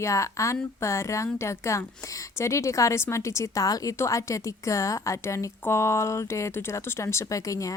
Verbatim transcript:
pembiayaan barang dagang. Jadi di Karisma Digital itu ada tiga, ada Nicole, D tujuh ratus dan sebagainya.